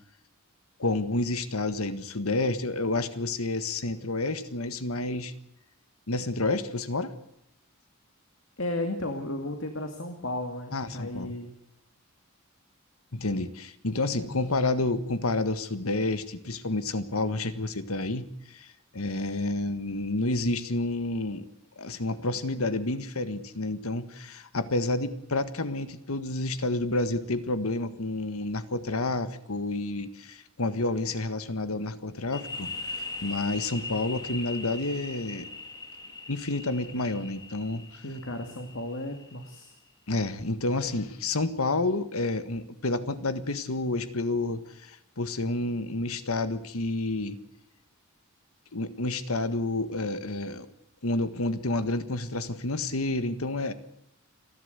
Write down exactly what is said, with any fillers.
com alguns estados aí do Sudeste. Eu, eu acho que você é Centro-Oeste, não é isso? Mas não é Centro-Oeste que você mora? É, então, eu voltei para São Paulo, né? Ah, São Paulo. Aí, Entendi. Então, assim, comparado, comparado ao Sudeste, principalmente São Paulo, acho que você está aí, é, não existe um, assim, uma proximidade, é bem diferente, né? Então, apesar de praticamente todos os estados do Brasil ter problema com narcotráfico e com a violência relacionada ao narcotráfico, mas São Paulo a criminalidade é infinitamente maior, né? Então, sim, cara, São Paulo é. Nossa. é, então assim, São Paulo, é, um- pela quantidade de pessoas, pelo, por ser um, um estado que um, um estado é, é, onde, onde tem uma grande concentração financeira, então é